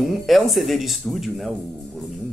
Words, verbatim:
um é um C D de estúdio, né? O volume um.